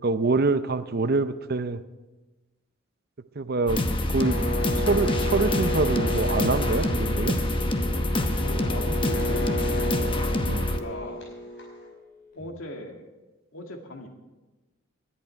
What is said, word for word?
그러니까 월요일 다음 주 월요일부터 해. 이렇게 해봐야 거의 서류, 서류 심사를 이제 안 한 거야? 어제 어제 밤이